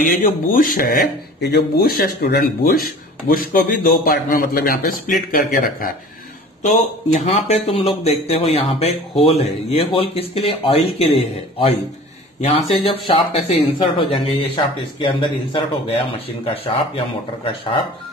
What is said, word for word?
ये जो बुश है, ये जो बुश है स्टूडेंट, बुश बुश को भी दो पार्ट में मतलब यहाँ पे स्प्लिट करके रखा है। तो यहाँ पे तुम लोग देखते हो यहाँ पे एक होल है, ये होल किसके लिए, ऑयल के लिए है, ऑयल। यहां से जब शाफ्ट ऐसे इंसर्ट हो जाएंगे, ये शाफ्ट इसके अंदर इंसर्ट हो गया, मशीन का शाफ्ट या मोटर का शाफ्ट,